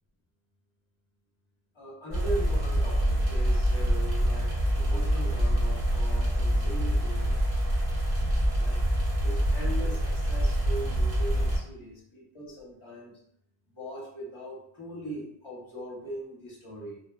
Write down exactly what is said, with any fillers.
Uh, another important topic is uh, like emotional burnout or consuming overload. Like with endless access to movies and series, people sometimes watch without truly absorbing the story.